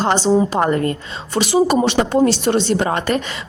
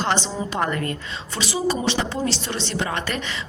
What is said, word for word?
газовому паливі. Форсунку можна повністю розібрати,